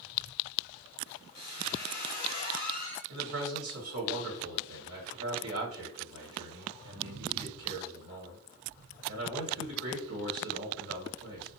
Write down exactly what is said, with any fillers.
In the presence of so wonderful a thing, I forgot the object of my journey and the immediate care of the moment, and I went through the great doors that opened on the place.